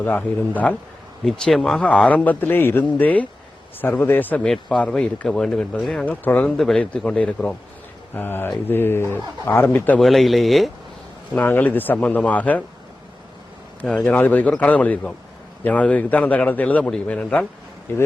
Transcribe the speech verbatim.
இருந்தால் நிச்சயமாக ஆரம்பத்திலே இருந்தே சர்வதேச மேற்பார்வை இருக்க வேண்டும் என்பதை நாங்கள் தொடர்ந்து வலியுறுத்திக் கொண்டே இருக்கிறோம். இது ஆரம்பித்த வேளையிலேயே நாங்கள் இது சம்பந்தமாக ஜனாதிபதிக்கு ஒரு கடிதம் எழுதியிருக்கிறோம். ஜனாதிபதிக்கு தான் அந்த கடிதத்தை எழுத முடியும். ஏனென்றால்